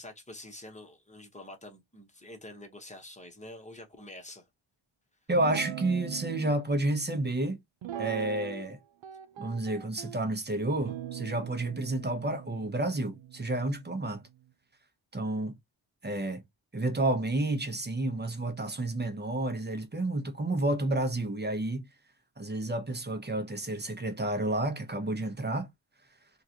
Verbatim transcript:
Tá, tipo assim, sendo um diplomata entrando em negociações, né? Ou já começa? Eu acho que você já pode receber, é, vamos dizer, quando você está no exterior, você já pode representar o, Par- o Brasil, você já é um diplomata. Então, é, eventualmente, assim, umas votações menores, aí eles perguntam como vota o Brasil? E aí, às vezes, a pessoa que é o terceiro secretário lá, que acabou de entrar,